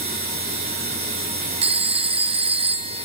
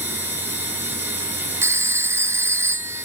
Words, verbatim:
(no speech)